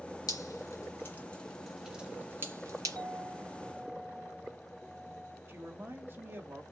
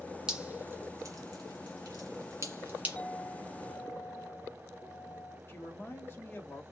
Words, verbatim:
She reminds me of our